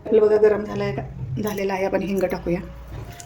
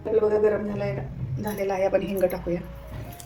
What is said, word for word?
आपलं बघा गरम झालाय का झालेला आहे. आपण हिंग टाकूया.